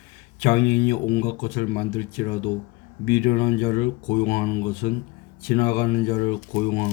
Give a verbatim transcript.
장인이 온갖 것을 만들지라도 미련한 자를 고용하는 것은 지나가는 자를 고용하는